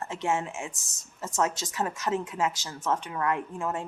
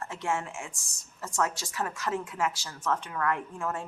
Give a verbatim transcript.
again, it's it's like just kind of cutting connections left and right. You know what I mean?